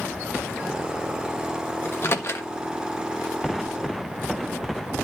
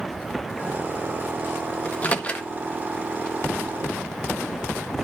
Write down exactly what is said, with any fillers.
(no speech)